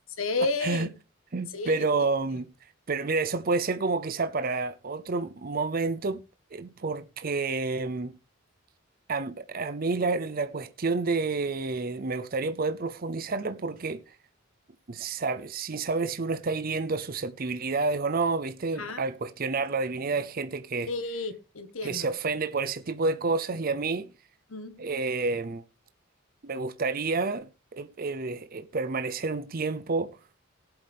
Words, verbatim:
Sí, Pero, sí. pero mira, eso puede ser como quizá para otro momento, eh, porque a, a mí la, la cuestión de, me gustaría poder profundizarla porque sabe- sin saber si uno está hiriendo susceptibilidades o no, ¿viste? Ah, Al cuestionar la divinidad hay gente que, sí, que se entiendo. ofende por ese tipo de cosas y a mí Mm, eh, me gustaría eh, eh, eh, permanecer un tiempo